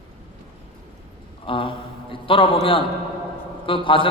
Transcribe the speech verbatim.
어, 돌아보면 그 과정